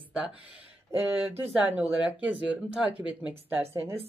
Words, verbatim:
düzenli olarak yazıyorum. Takip etmek isterseniz